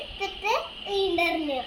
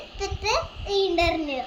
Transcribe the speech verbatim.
internet